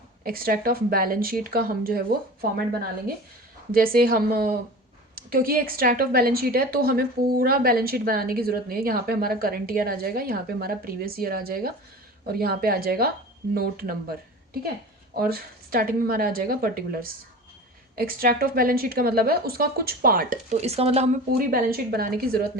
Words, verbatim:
Extract of balance sheet का हम जो है वो फॉर्मेट बना लेंगे। जैसे हम, क्योंकि एक्सट्रैक्ट ऑफ बैलेंस शीट है तो हमें पूरा बैलेंस शीट बनाने की ज़रूरत नहीं है। यहाँ पे हमारा करंट ईयर आ जाएगा, यहाँ पे हमारा प्रीवियस ईयर आ जाएगा और यहाँ पे आ जाएगा नोट नंबर, ठीक है। और स्टार्टिंग में हमारा आ जाएगा particulars. Extract of balance sheet का मतलब है उसका कुछ पार्ट, तो इसका मतलब हमें पूरी बैलेंस शीट बनाने की ज़रूरत नहीं